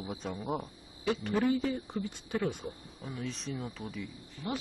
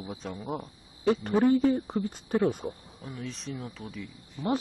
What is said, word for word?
おばちゃんが。え、鳥居で首吊ってるんですか？あの石の鳥居。マジ